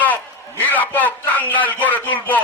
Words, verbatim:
নিরাপদ টাঙ্গাইল গড়ে তুলব।